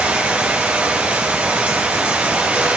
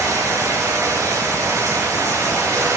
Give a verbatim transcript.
(no speech)